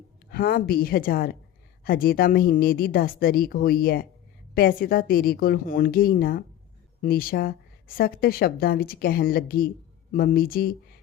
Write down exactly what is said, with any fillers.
ਹਾਂ ਵੀਹ ਹਜ਼ਾਰ। ਹਜੇ ਤਾਂ ਮਹੀਨੇ ਦੀ ਦਸ ਤਰੀਕ ਹੋਈ ਹੈ, ਪੈਸੇ ਤਾਂ ਤੇਰੇ ਕੋਲ ਹੋਣਗੇ ਹੀ ਨਾ। ਨਿਸ਼ਾ ਸਖਤ ਸ਼ਬਦਾਂ ਵਿੱਚ ਕਹਿਣ ਲੱਗੀ, ਮੰਮੀ ਜੀ